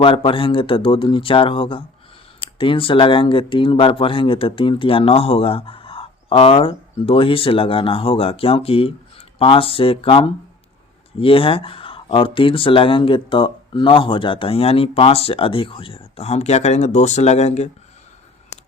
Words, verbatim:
बार पढ़ेंगे तो दो दूनी चार होगा, तीन से लगाएंगे तीन बार पढ़ेंगे तो तीन तिया नौ होगा और दो ही से लगाना होगा क्योंकि पाँच से कम ये है और तीन से लगाएंगे तो नौ हो जाता है यानी पाँच से अधिक हो जाएगा। तो हम क्या करेंगे दो से लगाएंगे